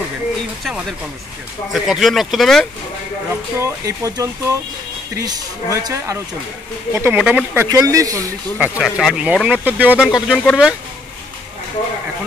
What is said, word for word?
এই হচ্ছে আমাদের কর্মসূচি। কতজন রক্ত দেবে? রক্ত এই পর্যন্ত ত্রিশ হয়েছে, আরো চলবে। কত? মোটামুটি প্রায় চল্লিশ। আচ্ছা আচ্ছা। আর মরণোত্তর দেহদান কতজন করবে এখন?